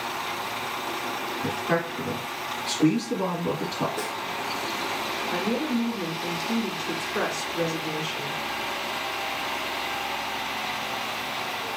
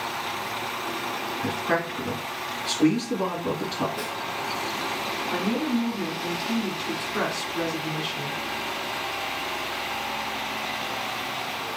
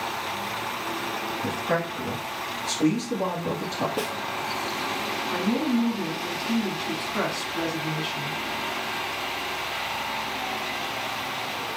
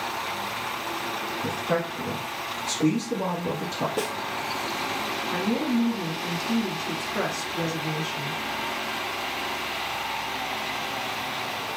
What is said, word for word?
With practical. Squeeze the bottom of the tub. I made a movement intended to express resignation.